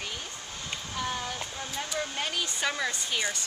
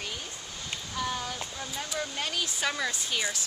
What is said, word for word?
Uh, remember many summers here.